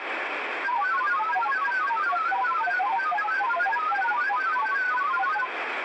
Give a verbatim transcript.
(no speech)